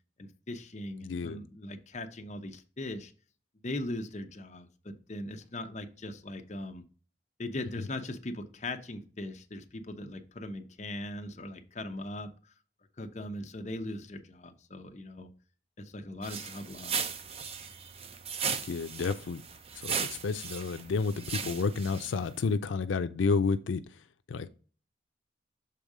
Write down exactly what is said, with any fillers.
and fishing and, Yeah. and like catching all these fish, they lose their jobs. But then it's not like just like um they did. There's Mhm. not just people catching fish. There's people that like put them in cans or like cut them up or cook them, and so they lose their jobs. So you know, it's like a lot of job loss. Yeah, definitely. So especially uh, then with the people working outside too, they kind of got to deal with it. They're like